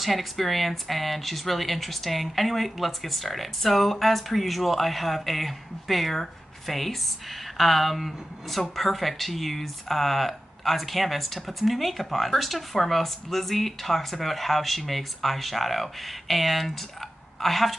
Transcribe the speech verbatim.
hand experience and she's really interesting. Anyway, let's get started. So as per usual, I have a bare face, um, so perfect to use uh, as a canvas to put some new makeup on. First and foremost, Lizzie talks about how she makes eyeshadow, and I have to